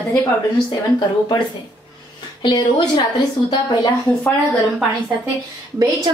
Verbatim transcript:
વધારે પાવડરનું સેવન કરવું પડશે. એટલે રોજ રાત્રે સૂતા પહેલા હુંફાળા ગરમ પાણી સાથે બે